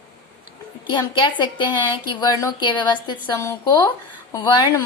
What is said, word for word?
कि हम कह सकते हैं कि वर्णों के व्यवस्थित समूह को वर्ण